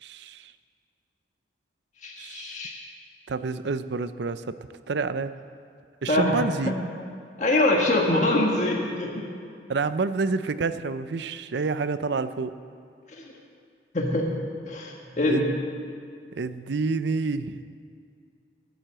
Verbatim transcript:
طب اس- اصبر اصبر يا اسطى، انت بتتريق عليا. الشمبانزي. ايوه شمبانزي. انا عمال بنزل في كسرة ومفيش اي حاجة طالعة لفوق. ادي. اد- اديني.